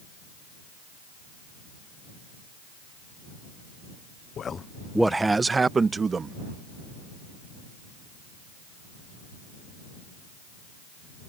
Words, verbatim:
Well, what has happened to them?